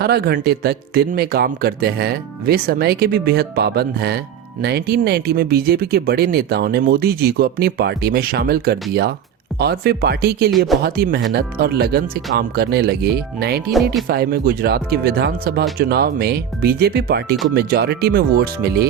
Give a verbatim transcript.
अठारह घंटे तक दिन में काम करते हैं। वे समय के भी बेहद पाबंद हैं। उन्नीस सौ नब्बे में बीजेपी के बड़े नेताओं ने मोदी जी को अपनी पार्टी में शामिल कर दिया और वे पार्टी के लिए बहुत ही मेहनत और लगन से काम करने लगे। उन्नीस सौ पचासी में गुजरात के विधानसभा चुनाव में बीजेपी पार्टी को मेजॉरिटी में वोट्स मिले।